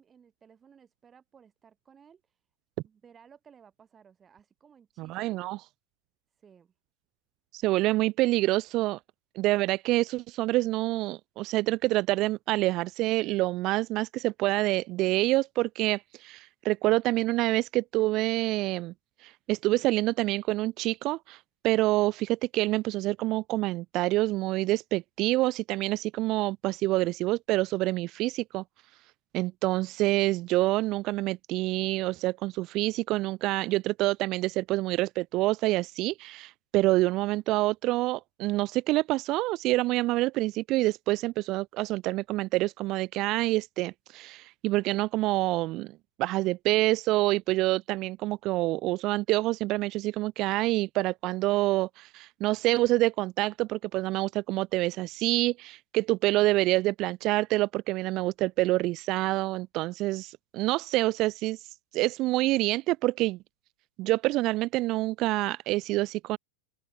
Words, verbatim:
en el teléfono en espera por estar con él, verá lo que le va a pasar, o sea, así como en Ay, China. no. Sí, Se vuelve muy peligroso. De verdad que esos hombres no, o sea, tengo que tratar de alejarse lo más, más que se pueda de, de ellos, porque recuerdo también una vez que tuve, estuve saliendo también con un chico, pero fíjate que él me empezó a hacer como comentarios muy despectivos y también así como pasivo-agresivos, pero sobre mi físico. Entonces yo nunca me metí, o sea, con su físico, nunca, yo he tratado también de ser pues muy respetuosa y así, pero de un momento a otro, no sé qué le pasó, sí era muy amable al principio y después empezó a, a soltarme comentarios como de que, ay, este, ¿y por qué no como mm, bajas de peso? Y pues yo también como que u- uso anteojos, siempre me he hecho así como que, ay, ¿para cuando, no sé, uses de contacto? Porque pues no me gusta cómo te ves así, que tu pelo deberías de planchártelo porque a mí no me gusta el pelo rizado. Entonces, no sé, o sea, sí es, es muy hiriente porque yo personalmente nunca he sido así